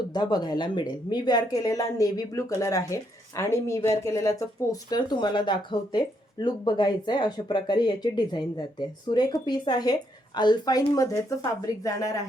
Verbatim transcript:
सुद्धा बघायला मिळेल। मी वेअर केलेला नेव्ही ब्लू कलर आहे आणि मी वेअर केलेलाचं पोस्टर तुम्हाला दाखवते। लुक बघायचं आहे, अशा प्रकारे याची डिझाईन जाते। सुरेख पीस आहे, अल्पाईन मध्येच फॅब्रिक जाणार आहे।